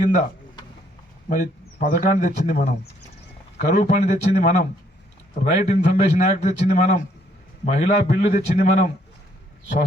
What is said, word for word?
కింద మరి పథకాన్ని తెచ్చింది మనం, కరువు పని తెచ్చింది మనం, రైట్ ఇన్ఫర్మేషన్ యాక్ట్ తెచ్చింది మనం, మహిళా బిల్లు తెచ్చింది మనం,